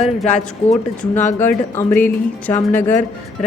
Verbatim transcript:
Rajkot, Junagadh, Amreli, Jamnagar,